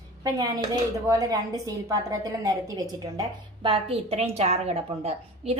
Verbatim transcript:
അപ്പം ഞാനിത് ഇതുപോലെ രണ്ട് സ്റ്റീൽ പാത്രത്തിൽ നിരത്തി വെച്ചിട്ടുണ്ട്. ബാക്കി ഇത്രയും ചാറ് കിടപ്പുണ്ട്. ഇത്